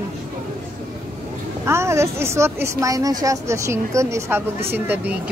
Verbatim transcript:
Ah, das ist what is meine siya. The Shinken is habe ich in der Video.